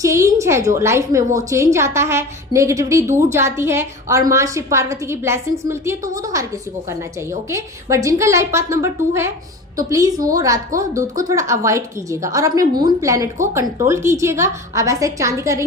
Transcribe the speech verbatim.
Change है जो life में वो चेंज आता है, नेगेटिविटी दूर जाती है और माँ शिव पार्वती की ब्लेसिंग्स मिलती है, तो वो तो हर किसी को करना चाहिए। ओके, बट जिनका लाइफ पाथ नंबर टू है तो प्लीज वो रात को दूध को थोड़ा अवॉइड कीजिएगा और अपने मून प्लैनेट को कंट्रोल कीजिएगा। अब ऐसा एक चांदी का रिंग